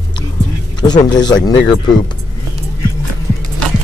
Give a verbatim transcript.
This one tastes like nigger poop.